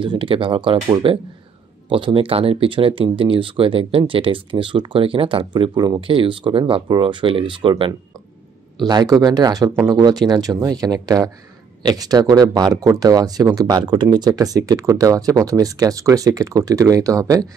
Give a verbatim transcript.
সলিউশনটিকে ব্যবহার করার পূর্বে প্রথমে কানের পিছনে তিন দিন ইউজ করে দেখবেন যেটা স্কিনে স্যুট করে কিনা, তারপরে পুরো মুখে ইউজ করবেন বা পুরো শরীরে ইউজ করবেন। লাইকো ব্র্যান্ডের আসল পণ্যগুলো চেনার জন্য এখানে একটা এক্সট্রা করে বারকোড দেওয়া আছে এবং কি বারকোডের নিচে একটা সিক্রেট কোড দেওয়া আছে। প্রথমে স্ক্র্যাচ করে সিক্রেট কোডটি তুলে নিতে হবে।